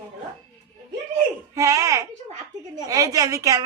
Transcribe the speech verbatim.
হ্যাঁ এই যে আমি